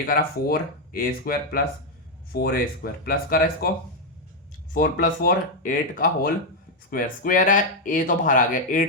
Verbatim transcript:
करा फोर ए square plus four ए square plus करा इसको फोर प्लस फोर एट का होल स्क्वायर स्क्वायर है ए तो बाहर आ गया एट